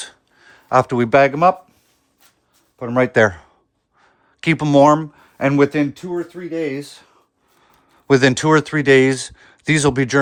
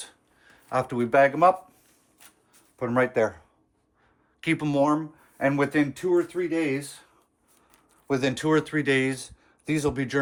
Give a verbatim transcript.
After we bag them up, put them right there. Keep them warm, and within two or three days, within two or three days, these will be germinating.